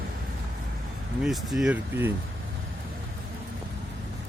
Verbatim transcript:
в місті Ірпінь.